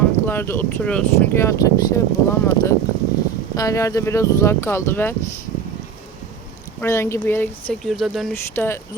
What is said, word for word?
banklarda oturuyoruz. Çünkü yapacak bir şey bulamadık. Her yerde biraz uzak kaldı ve herhangi bir yere gitsek yurda dönüşte